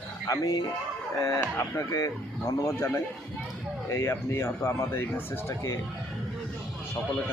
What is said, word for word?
আমি আপনাকে ধন্যবাদ জানাই। এই আপনি হয়তো আমাদের এই মেসেজটাকে সকলের